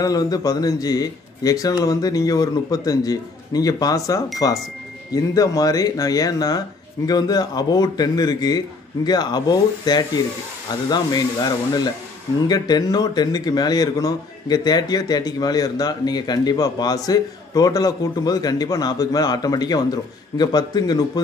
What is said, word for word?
Internal வந்து பதினஞ்சு, external வந்து நீங்கள் ஒரு முப்பத்தஞ்சு, நீங்கள் பாஸா பாஸ். இந்த மாதிரி நான் ஏன்னா இங்கே வந்து அபவ் டென் இருக்குது, இங்கே அபவ் தேர்ட்டி இருக்குது. அதுதான் மெயின், வேறு ஒன்றும் இல்லை. இங்கே டென்னோ டென்னுக்கு மேலேயே இருக்கணும், இங்கே தேர்ட்டியோ தேர்ட்டிக்கு மேலேயே இருந்தால் நீங்கள் கண்டிப்பாக பாஸு. டோட்டலாக கூட்டும்போது கண்டிப்பாக நாற்பதுக்கு மேலே ஆட்டோமேட்டிக்காக வந்துடும். இங்கே பத்து, இங்கே முப்பது